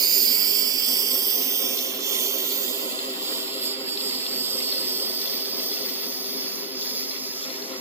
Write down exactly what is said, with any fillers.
(no speech)